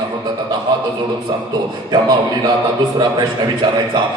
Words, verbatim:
हात जोडून सांगतो त्या माऊलीला आता दुसरा प्रश्न विचारायचा.